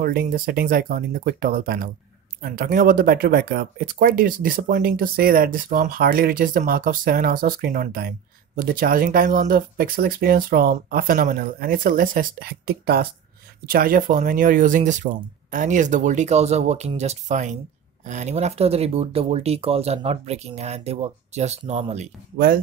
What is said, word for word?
holding the settings icon in the quick toggle panel. And talking about the battery backup, it's quite dis disappointing to say that this ROM hardly reaches the mark of seven hours of screen on time. But the charging times on the Pixel Experience ROM are phenomenal, and it's a less hectic task to charge your phone when you are using this ROM. And yes, the VoLTE calls are working just fine, and even after the reboot the VoLTE calls are not breaking and they work just normally. Well,